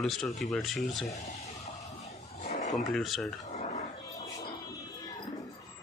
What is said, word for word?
Polyester की bedsheets हैं complete set.